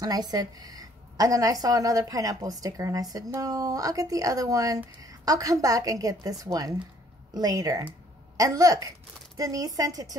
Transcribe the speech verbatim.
And I said, and then I saw another pineapple sticker, and I said, no, I'll get the other one. I'll come back and get this one later. And look, Denise sent it to